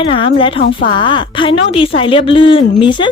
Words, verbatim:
น้ำและท้องฟ้าภายนอกดีไซน์เรียบลื่นมีเส้น